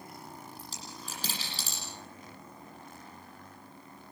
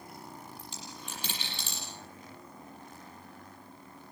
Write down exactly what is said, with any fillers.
(no speech)